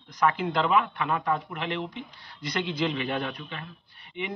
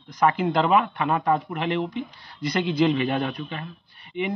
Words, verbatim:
साकिन दरबा थाना ताजपुर हले यूपी, जिसे कि जेल भेजा जा चुका है।